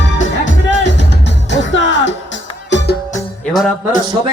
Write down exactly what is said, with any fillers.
এবার আপনারা সবাই